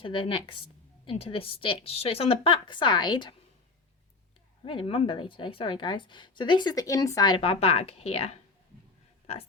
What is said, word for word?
to the next, into this stitch. So it's on the back side. I'm really mumbly today, sorry guys. So this is the inside of our bag here. That's